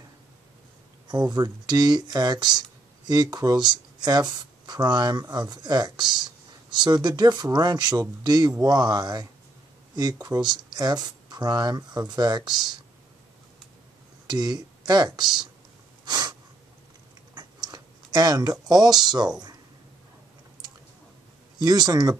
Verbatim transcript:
over dx equals f prime of x. So the differential dy equals f prime of x dx. And also, using the